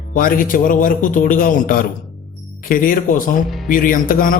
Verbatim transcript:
వారికి చివరి వరకు తోడుగా ఉంటారు. కెరీర్ కోసం వీరు ఎంతగానో